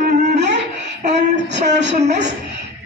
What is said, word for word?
Media and socialist